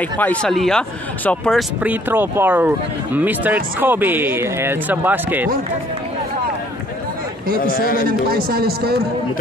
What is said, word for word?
Paisalia. So first free throw for Mister Kobe. It's a basket. eighty-seven ang Paisali score.